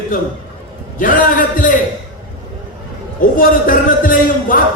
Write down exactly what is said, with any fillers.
ஜனநாயகத்திலே ஒவ்வொரு தருணத்திலேயும்